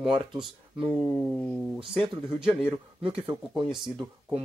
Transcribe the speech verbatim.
mortos no centro do Rio de Janeiro, no que foi conhecido como